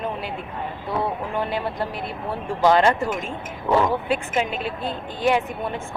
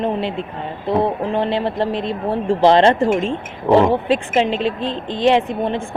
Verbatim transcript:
उन्हें दिखाया तो उन्होंने मतलब मेरी बोन दोबारा तोड़ी और वो फिक्स करने के लिए कि ये ऐसी बोन है जिसको